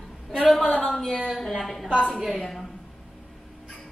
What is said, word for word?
Pero malamang near Pasig area, no?